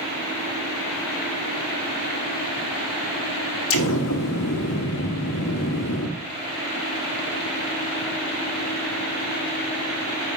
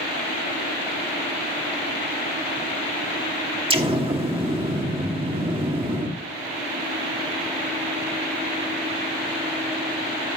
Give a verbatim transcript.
(no speech)